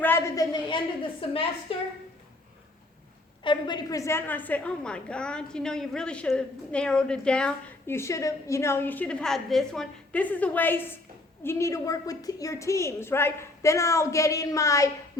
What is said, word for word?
Rather than the end of the semester, everybody present, and I say, oh my God, you know, you really should have narrowed it down. You should have, you know, you should have had this one. This is the way you need to work with t- your teams, right? Then I'll get in my